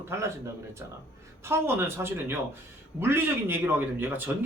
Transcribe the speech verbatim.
달라진다 그랬잖아. 파워는 사실은요, 물리적인 얘기로 하게 되면 얘가 전